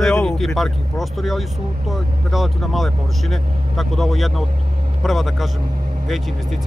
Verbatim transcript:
Ti parking prostori, ali su to relativno male površine, tako da ovo je jedna od prva, da kažem, veća investicija